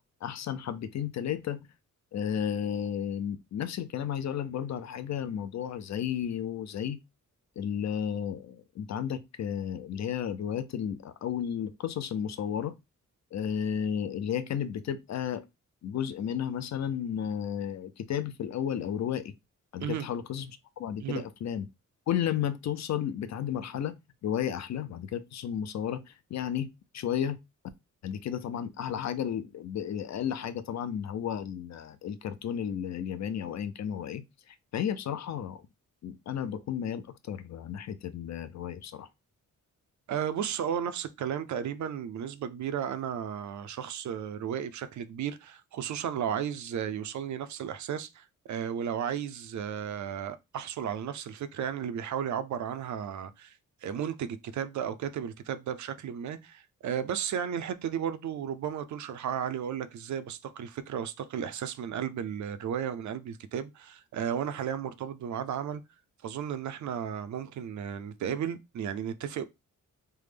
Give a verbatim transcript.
احسن حبتين تلاتة. آه نفس الكلام، عايز اقول لك برضو على حاجة، الموضوع زي وزي ال- انت عندك آه، اللي هي الروايات ال- او القصص المصورة، آه، اللي هي كانت بتبقى جزء منها مثلا آه، كتابي في الاول او روائي، بعد كده مهم. تحول لقصص مصورة، بعد كده مهم. افلام. كل لما بتوصل بتعدي مرحلة رواية احلى، بعد كده قصص مصورة يعني شوية، بعد كده طبعا احلى حاجة ال- ب- اقل حاجة طبعا هو ال- الكرتون ال- الياباني او ايا كان هو ايه. فهي بصراحة انا بكون ميال اكتر ناحيه الروايه بصراحه. أه بص، اه نفس الكلام تقريبا بنسبة كبيرة. أنا شخص روائي بشكل كبير، خصوصا لو عايز يوصلني نفس الإحساس، أه ولو عايز أه أحصل على نفس الفكرة يعني اللي بيحاول يعبر عنها منتج الكتاب ده او كاتب الكتاب ده بشكل ما. آه، بس يعني الحتة دي برضو ربما يطول شرحها عالي، واقول لك ازاي بستقي الفكرة واستقي الاحساس من قلب الرواية ومن قلب الكتاب. آه، وانا حاليا مرتبط بميعاد عمل، فاظن ان احنا ممكن آه، نتقابل، يعني نتفق